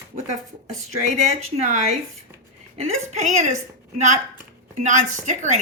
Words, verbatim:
with a, a straight edge knife. And this pan is not non-stick or anything.